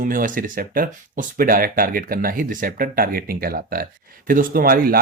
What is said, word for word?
में हो ऐसे रिसेप्टर, उस पर डायरेक्ट टारगेट करना ही रिसेप्टर टारगेटिंग कहलाता है। फिर दोस्तों हमारी